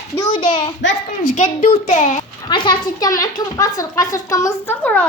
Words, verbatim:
دودة بس مش قد دودة عشان تجمعكم قصر قصر كمستقرة